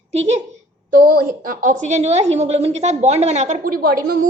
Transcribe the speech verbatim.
ठीक है। तो ऑक्सीजन जो है हीमोग्लोबिन के साथ बॉन्ड बनाकर पूरी बॉडी में मूव